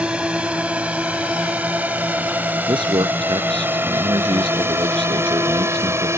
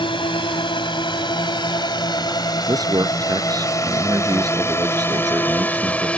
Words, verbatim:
This work taxed the energies of the legislature in eighteen fifty.